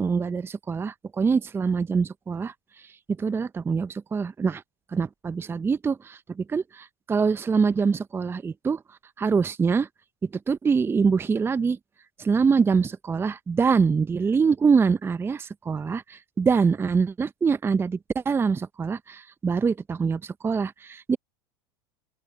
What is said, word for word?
nggak dari sekolah, pokoknya selama jam sekolah itu adalah tanggung jawab sekolah. Nah, kenapa bisa gitu? Tapi kan kalau selama jam sekolah itu harusnya itu tuh diimbuhi lagi selama jam sekolah dan di lingkungan area sekolah dan anaknya ada di dalam sekolah, baru itu tanggung jawab sekolah.